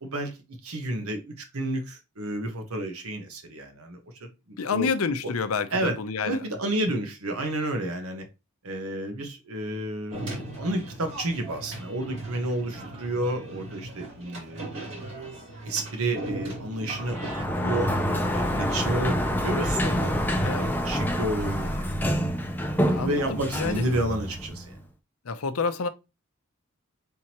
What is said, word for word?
O belki iki günde, üç günlük, ııı, bir fotoğra şeyin eseri yani. Hani o ça Bir o anıya o dönüştürüyor belki de Evet, bunu yani. evet, bir de anıya dönüştürüyor. Aynen öyle yani hani. Eee, bir, eee, anı kitapçığı gibi aslında. Orada güveni oluşturuyor. Orada işte, eee, espri, eee, anlayışını oturtuyor. İletişimini kuruyorsun. Kahve yapmak istediğim de bir alan açıkçası yani. Ya, fotoğraf sanat